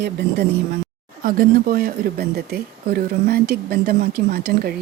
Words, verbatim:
ബന്ധനിയമങ്ങൾ അകന്നുപോയ ഒരു ബന്ധത്തെ ഒരു റൊമാൻറ്റിക് ബന്ധമാക്കി മാറ്റാൻ കഴിയും.